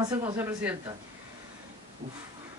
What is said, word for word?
¿Qué hacer cuando sea presidenta? Uf.